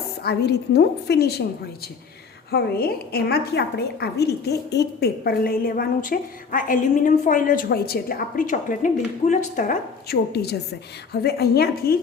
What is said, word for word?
આવી રીતનું ફિનિશિંગ હોય છે. હવે એમાંથી આપણે આવી રીતે એક પેપર લઈ લેવાનું છે. આ એલ્યુમિનિયમ ફોઇલ જ હોય છે એટલે આપણી ચોકલેટને બિલકુલ જ તરત ચોંટી જશે. હવે અહીંયાથી